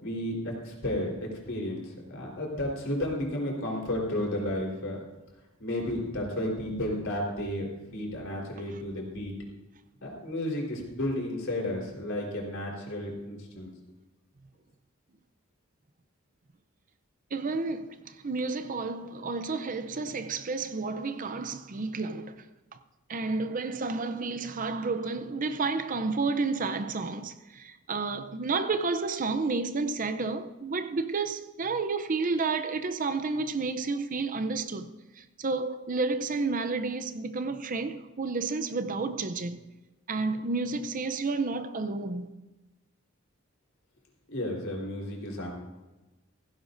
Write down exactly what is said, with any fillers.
we expe- experience. Uh, that's rhythm become a comfort through the life. Uh, maybe that's why people tap their feet naturally to the beat. Uh, music is built inside us like a natural instinct. Even music al- also helps us express what we can't speak loud. And when someone feels heartbroken, they find comfort in sad songs. Uh, not because the song makes them sadder, but because you know, you feel that it is something which makes you feel understood. So, lyrics and melodies become a friend who listens without judging. And music says you are not alone. Yes, uh, music is